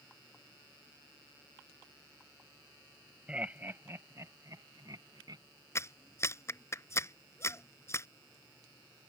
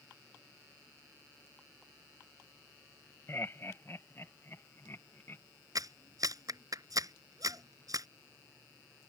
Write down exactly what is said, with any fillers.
(no speech)